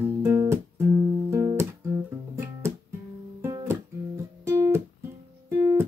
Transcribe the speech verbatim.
(no speech)